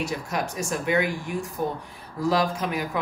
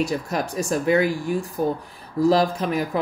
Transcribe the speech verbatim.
Page of Cups. It's a very youthful love coming across.